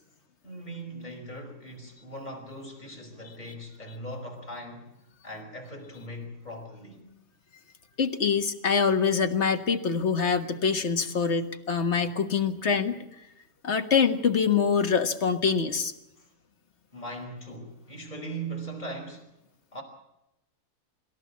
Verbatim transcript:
Me neither. It's one of those dishes that takes a lot of time and effort to make properly. It is. I always admire people who have the patience for it. Uh, my cooking trend uh, tend to be more uh, spontaneous. Mine too, usually, but sometimes